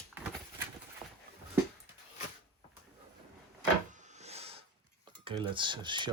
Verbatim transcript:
Okay, let's show